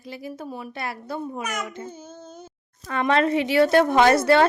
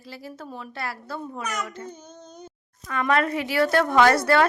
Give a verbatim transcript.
দেখলে কিন্তু মনটা একদম ভরে ওঠে। আমার ভিডিওতে ভয়েস দেওয়া